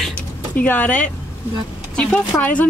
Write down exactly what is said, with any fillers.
You got it? You got Do you put fries on